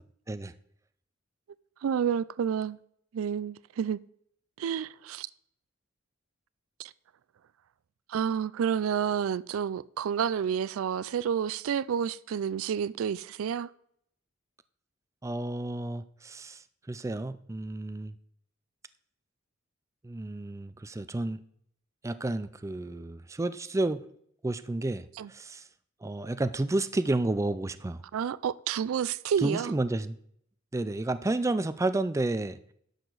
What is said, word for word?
네네. 아 그렇구나. 네. 아 그러면 좀 건강을 위해서 새로 시도해 보고 싶은 음식은 또 있으세요? 어 글쎄요. 음. 음 글쎄요. 전 약간 그 시도 시도해 보고 싶은 게 응. 어 약간 두부 스틱 이런 거 먹어 보고 싶어요. 아 어 두부 두부 스틱 스틱이요? 뭔지 아시 네네. 약간 편의점에서 팔던데